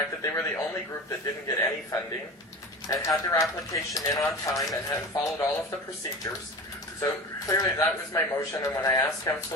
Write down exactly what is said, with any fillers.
that they were the only group that didn't get any funding and had their application in on time and had followed all of the procedures. So clearly that was my motion, and when I asked Council